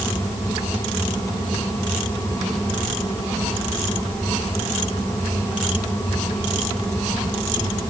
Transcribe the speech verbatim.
(no speech)